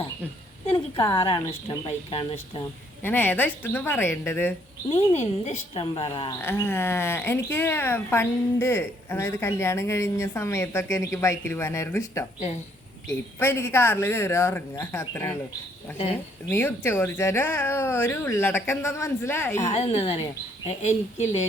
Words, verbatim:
നിനക്ക് കാറാണ് ഇഷ്ടം, ബൈക്കാണ് ഇഷ്ടം? ഞാൻ ഏതാ ഇഷ്ടം പറയേണ്ടത്? നീ നിന്റെ ഇഷ്ടം പറ. എനിക്ക് പണ്ട്, അതായത് കല്യാണം കഴിഞ്ഞ സമയത്തൊക്കെ എനിക്ക് ബൈക്കിൽ പോകാനായിരുന്നു ഇഷ്ടം. ഇപ്പൊ എനിക്ക് കാറിൽ കയറി ഇറങ്ങുക, അത്രേ ഉള്ളൂ. പക്ഷെ നീ ചോദിച്ചാല് ഒരു ഉള്ളടക്കം എന്താന്ന് മനസ്സിലായി. അതെന്താന്നറിയാം, എനിക്കില്ലേ